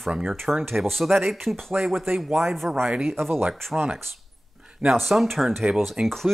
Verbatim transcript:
from your turntable so that it can play with a wide variety of electronics. Now, some turntables include